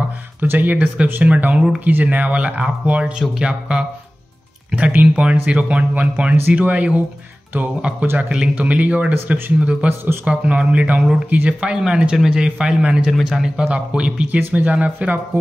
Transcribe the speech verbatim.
तो जाइए डिस्क्रिप्शन में डाउनलोड कीजिए नया वाला ऐप वॉल्ट, जो कि आपका thirteen point zero point one point zero है। आई होप तो आपको जाकर लिंक तो मिलेगी और डिस्क्रिप्शन में, तो बस उसको आप नॉर्मली डाउनलोड कीजिए। फाइल मैनेजर में जाइए, फाइल मैनेजर में जाने के बाद आपको एपीकेस में जाना, फिर आपको